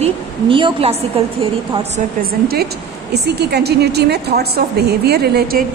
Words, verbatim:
Neoclassical theory thoughts were presented. इसी की continuity में थॉट्स ऑफ बिहेवियर रिलेटेड